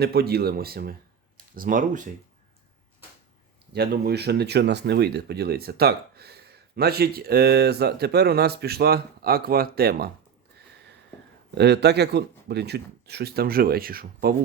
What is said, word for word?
не поділимося ми з Марусею. Я думаю, що нічого нас не вийде поділитися. Так, значить, е, за, тепер у нас пішла акватема. Е, так як... Блін, чуть щось там живе чи що? Павук.